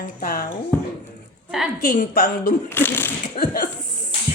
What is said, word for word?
Ang tao. Saan? King pang dumating sa kalas.